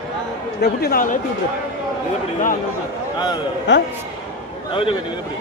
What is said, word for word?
இந்த குட்டி நான் ஏற்றி விட்டுரு.